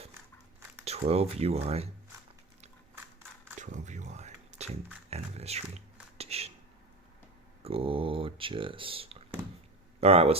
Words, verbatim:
twelve U I, twelve U I, tenth anniversary edition. Gorgeous. All right, what's